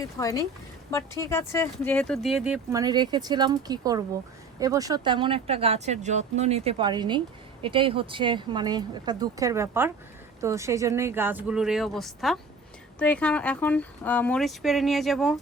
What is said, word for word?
হয়নি, বাট ঠিক আছে, যেহেতু দিয়ে দিয়ে মানে রেখেছিলাম, কি করব। এবছর তেমন একটা গাছের যত্ন নিতে পারিনি, এটাই হচ্ছে মানে একটা দুঃখের ব্যাপার। তো সেই জন্যই গাছগুলোর এই অবস্থা। তো এখানে এখন মরিচ পেড়ে নিয়ে যাব।